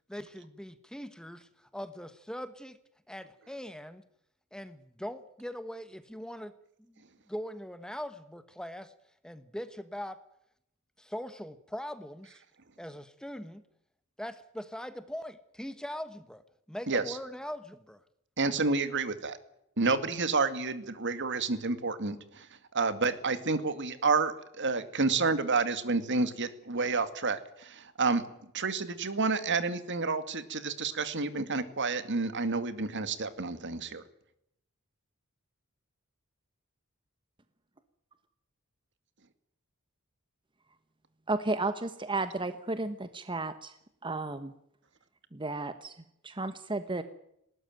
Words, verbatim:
They should be teachers of the subject at hand, and don't get away. If you want to go into an algebra class and bitch about social problems as a student, that's beside the point. Teach algebra. Make yes. them learn algebra. Anson, we agree with that. Nobody has argued that rigor isn't important. Uh, but I think what we are uh, concerned about is when things get way off track. Um, Teresa, did you want to add anything at all to, to this discussion? You've been kind of quiet, and I know we've been kind of stepping on things here. Okay, I'll just add that I put in the chat um, that Trump said that